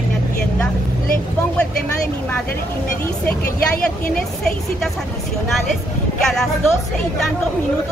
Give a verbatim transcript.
me atienda, le pongo el tema de mi madre y me dice que ya ella tiene seis citas adicionales, que a las doce y tantos minutos